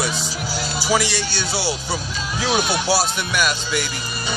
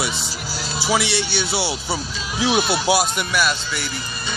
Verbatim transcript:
twenty-eight years old from beautiful Boston, Mass, baby.